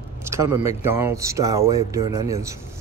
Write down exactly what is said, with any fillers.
It's kind of a McDonald's style way of doing onions.